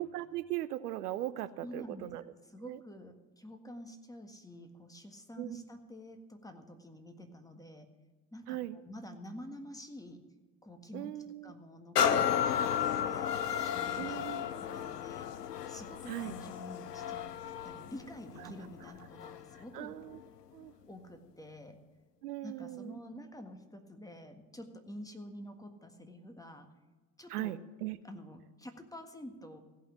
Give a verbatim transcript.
共感できるところが多かったそうということなんなんです。すごですね。く共感しちゃうし、こう出うん。産したてとかの時に見てたので、なんかはい。こうまだ生々しいこう気うー持ちとかん。も残ってたりする時があるので、すごくはい。感情しちゃったり、理解できるみたいなことがすごあくあ。多くって、うなんかそーん。の中の一つで、ちょっと印象に残ったセリフが、ちょっとはい。え。あのひゃくパーセント